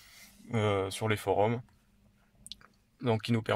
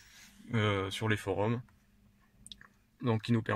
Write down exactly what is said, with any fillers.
euh, sur les forums. Donc qui nous permet